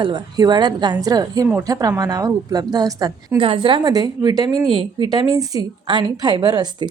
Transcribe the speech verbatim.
हलवा. हिवाळ्यात गाजरं हे मोठ्या प्रमाणावर उपलब्ध असतात. गाजरामध्ये व्हिटॅमिन ए, व्हिटॅमिन सी आणि फायबर असते.